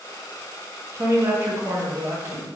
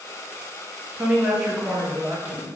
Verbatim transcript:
Tony left your corner without you.